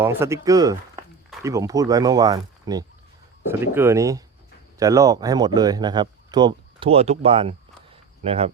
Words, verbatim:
ของสติกเกอร์ที่ผมพูดไว้เมื่อวานนี่สติกเกอร์นี้จะลอกให้หมดเลยนะครับทั่วทั่วทุกบานนะครับ